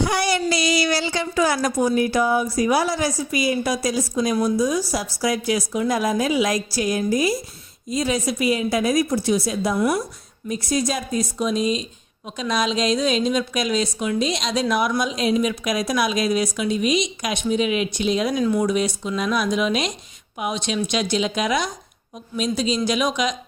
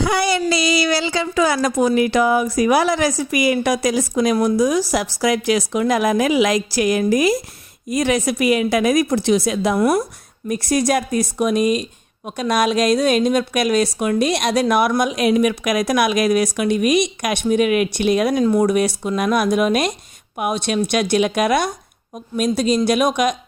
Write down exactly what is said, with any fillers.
Hi అండి, welcome to Annapurni talks. ఇవాళ recipe ఏంటో తెలుసుకునే ముందు సబ్స్క్రైబ్ చేసుకోండి, అలానే లైక్ చేయండి. ఈ రెసిపీ ఏంటనేది ఇప్పుడు చూసేద్దాము. మిక్సీ జార్ తీసుకొని ఒక నాలుగైదు ఎండుమిరపకాయలు వేసుకోండి. అదే నార్మల్ ఎండుమిరపకాయలు అయితే నాలుగైదు వేసుకోండి. ఇవి కాశ్మీరీ రెడ్ చిల్లీ కదా, నేను మూడు వేసుకున్నాను. అందులోనే పావు చెంచా జీలకర్ర, ఒక మెంతు గింజలు ఒక